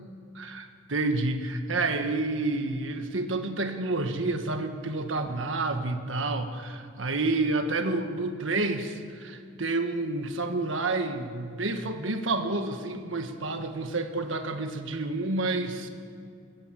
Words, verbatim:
Entendi. É, e eles têm toda a tecnologia, sabe, pilotar nave e tal. Aí até no, no três tem um samurai bem, fa- bem famoso, assim, com uma espada, consegue cortar a cabeça de um, mas